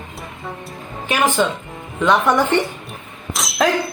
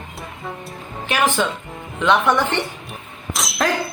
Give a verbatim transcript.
কেন স্যার লাফালাফি?